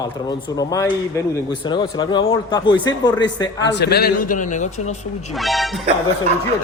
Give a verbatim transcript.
Altro, non sono mai venuto in questo negozio la prima volta. Voi se vorreste altri... Non sei mai venuto nel negozio del nostro cugino? No, questo cugino